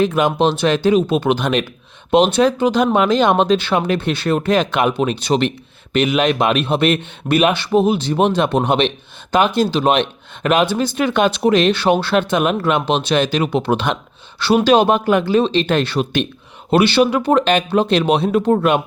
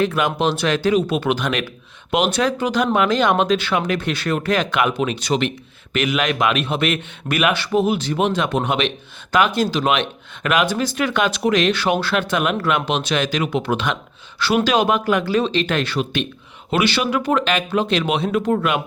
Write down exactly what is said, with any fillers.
গ্রাম পঞ্চায়েতের উপপ্রধানের। পঞ্চায়েত প্রধান মানে আমাদের সামনে ভেসে ওঠে এক কাল্পনিক ছবি। পেল্লায় বাড়ি হবে, বিলাসবহুল জীবনযাপন হবে, তা কিন্তু নয়। রাজমিস্ত্রির কাজ করে সংসার চালান গ্রাম পঞ্চায়েতের উপপ্রধান। শুনতে অবাক লাগলেও এটাই সত্যি। হরিশ্চন্দ্রপুর এক ব্লকের মহেন্দ্রপুর গ্রাম